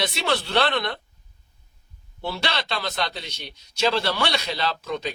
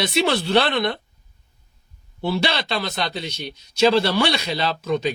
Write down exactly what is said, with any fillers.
سیاسي مزدورانو نه همدغه تمه ساتلی شي چې به د ملک خلاف پروپاګاندا